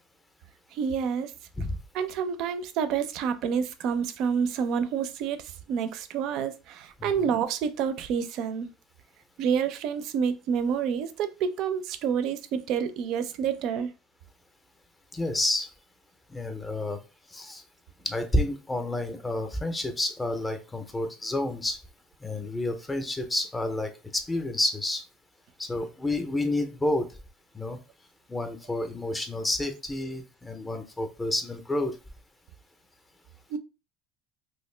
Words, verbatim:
Yes, and sometimes the best happiness comes from someone who sits next to us and laughs without reason. Real friends make memories that become stories we tell years later. Yes, and uh, I think online uh, friendships are like comfort zones, and real friendships are like experiences. So we we need both, you know, one for emotional safety and one for personal growth.